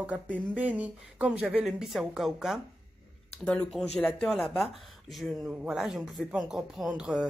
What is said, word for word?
pembeni, comme j'avais le mbisi à ukauka dans le congélateur là-bas, je, voilà, je ne pouvais pas encore prendre